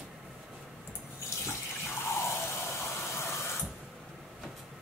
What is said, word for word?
(no speech)